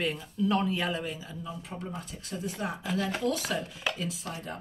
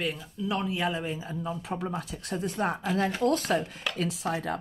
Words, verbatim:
being non-yellowing and non-problematic. So there's that. And then also inside our